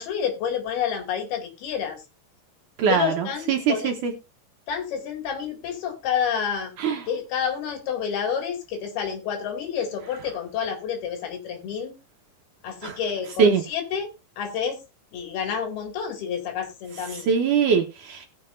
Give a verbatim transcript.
y después le pones la lamparita que quieras. Claro, sí, sí, sí, sí. Están sesenta mil pesos cada, eh, cada uno de estos veladores que te salen cuatro mil y el soporte con toda la furia te debe salir tres mil. Así que con sí. siete haces y ganás un montón si le sacás sesenta mil. Sí.